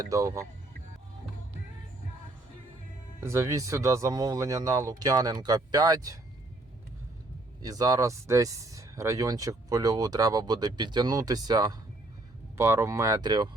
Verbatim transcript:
довго. Завіз сюди замовлення на Лук'яненка п'ять. І зараз десь райончик Польову треба буде підтягнутися пару метрів.